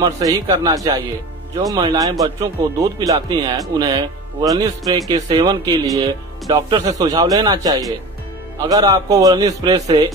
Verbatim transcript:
से ही करना चाहिए। जो महिलाएं बच्चों को दूध पिलाती हैं, उन्हें वोलिनी स्प्रे के सेवन के लिए डॉक्टर से सुझाव लेना चाहिए। अगर आपको वोलिनी स्प्रे से